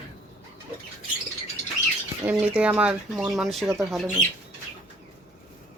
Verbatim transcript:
এমনিতে আমার মন মানসিকতা ভালো নেই।